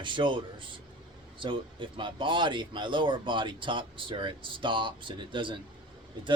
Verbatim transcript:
shoulders. So if my body, if my lower body tucks or it stops and it doesn't